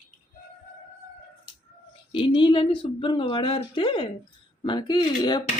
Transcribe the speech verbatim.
ఈ నీళ్ళన్నీ శుభ్రంగా వడారితే మనకి ఏపు